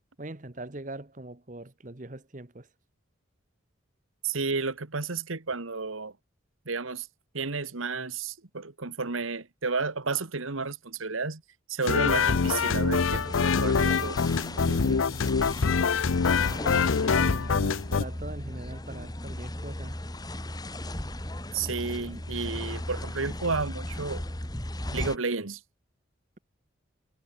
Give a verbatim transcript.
Voy a intentar llegar como por los viejos tiempos. Sí, lo que pasa es que cuando, digamos, tienes más, conforme te va- vas obteniendo más responsabilidades, se vuelve más difícil abrir tiempo para jugar videojuegos. Para todo en general, para cualquier cosa. Sí, y por ejemplo, yo jugaba mucho League of Legends.